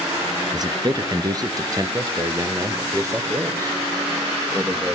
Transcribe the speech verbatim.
Is it fit or conducive to temperance for a young man to feel such ill? It is a